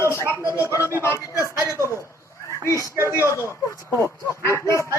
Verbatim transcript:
সামনে দোকান আমি বাকিতে ছাড়িয়ে দেবো বিশ কেজি ওজন।